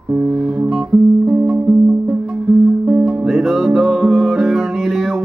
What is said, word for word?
Little daughter nearly